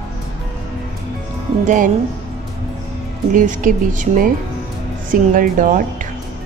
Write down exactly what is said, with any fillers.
then leaves के बीच में single dot,